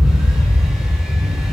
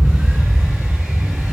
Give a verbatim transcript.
(no speech)